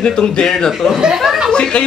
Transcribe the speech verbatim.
Nitong dare na to.